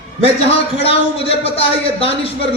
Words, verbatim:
मैं जहां खड़ा हूं मुझे पता है ये दानिश्वर